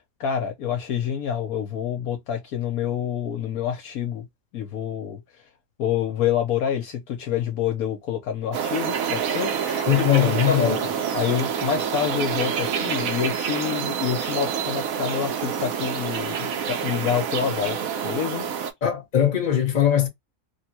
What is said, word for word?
Cara, eu achei genial. Eu vou botar aqui no meu, no meu artigo e vou, vou, vou elaborar ele. Se tu tiver de boa de eu colocar no meu artigo, pode ser? Muito bom, manda bala. Aí eu, mais tarde eu volto aqui e eu te, eu te mostro como é que tá meu artigo pra tu, pra tu me dar o teu aval, beleza? Tá? Tranquilo, a gente fala mais